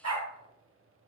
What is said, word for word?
(no speech)